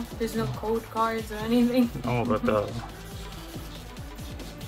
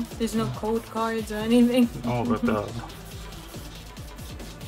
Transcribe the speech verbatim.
There's no code cards or anything. Oh, but uh